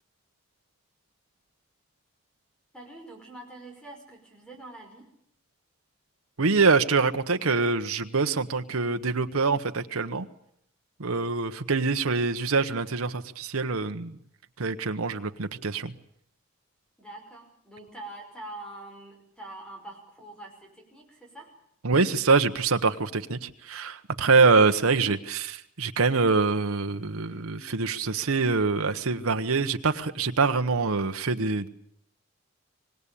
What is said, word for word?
Salut, donc je m'intéressais à ce que tu faisais dans la vie. Oui, euh, je te racontais que je bosse en tant que développeur en fait actuellement, euh, focalisé sur les usages de l'intelligence artificielle. Euh, actuellement, je développe une application. D'accord. Donc tu as, un, t'as un parcours assez technique, c'est ça? Oui, c'est ça. J'ai plus un parcours technique. Après, euh, c'est vrai que j'ai j'ai quand même euh, fait des choses assez euh, assez variées. J'ai pas fr- j'ai pas vraiment euh, fait des